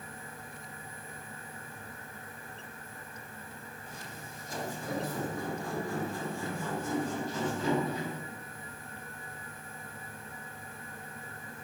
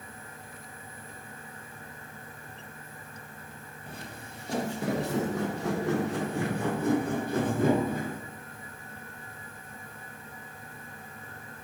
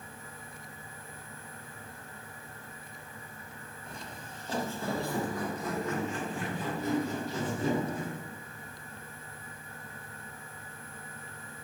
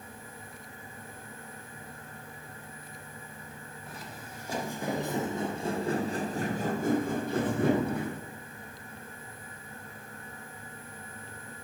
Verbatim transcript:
(no speech)